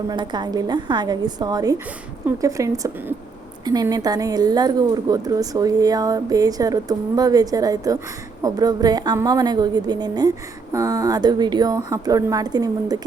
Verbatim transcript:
ಮಾಡೋಕ್ಕಾಗಲಿಲ್ಲ, ಹಾಗಾಗಿ ಸಾರಿ. Okay friends, ನಿನ್ನೆ ತಾನೇ ಎಲ್ಲರಿಗೂ ಊರಿಗೋದ್ರು. ಸೊ ಯಾವ ಬೇಜಾರು, ತುಂಬ ಬೇಜಾರಾಯಿತು. ಒಬ್ಬರೊಬ್ಬರೇ ಅಮ್ಮ ಮನೆಗೆ ಹೋಗಿದ್ವಿ ನಿನ್ನೆ. ಅದು ವಿಡಿಯೋ ಅಪ್ಲೋಡ್ ಮಾಡ್ತೀನಿ ಮುಂದಕ್ಕೆ.